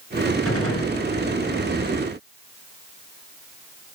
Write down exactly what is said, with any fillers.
(no speech)